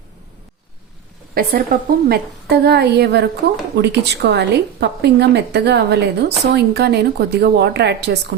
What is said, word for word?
పెసరపప్పు మెత్తగా అయ్యే వరకు ఉడికించుకోవాలి. పప్పు ఇంకా మెత్తగా అవ్వలేదు, సో ఇంకా నేను కొద్దిగా వాటర్ యాడ్ చేసుకుంటాను.